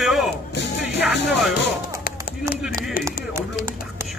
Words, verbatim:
진짜 이게 안 나와요. 이놈들이 이게 언론이 딱